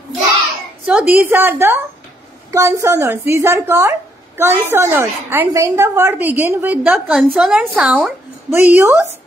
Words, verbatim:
Z. So these are the consonants. These are called consonants. And when the word begin with the consonant sound, we use